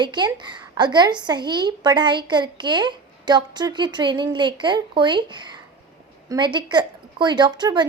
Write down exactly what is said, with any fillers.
लेकिन अगर सही पढ़ाई करके डॉक्टर की ट्रेनिंग लेकर कोई मेडिकल कोई डॉक्टर बन